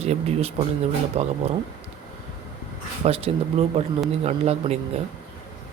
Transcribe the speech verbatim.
எப்படி யூஸ் பண்ணுறது இந்த வீடியோவில் பார்க்க போகிறோம். ஃபஸ்ட்டு இந்த ப்ளூ பட்டன் வந்து இங்கே அன்லாக் பண்ணிக்கோங்க.